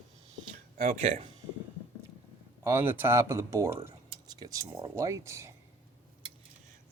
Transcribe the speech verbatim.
Okay, on the top of the board, let's get some more light.